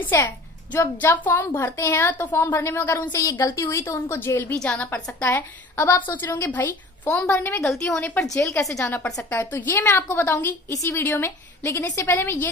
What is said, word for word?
जब जब फॉर्म भरते हैं तो फॉर्म भरने में अगर उनसे ये गलती हुई तो उनको जेल भी जाना पड़ सकता है। अब आप सोच रहे होंगे भाई फॉर्म भरने में गलती होने पर जेल कैसे जाना पड़ सकता है, तो ये मैं आपको बताऊंगी इसी वीडियो में। लेकिन इससे पहले मैं ये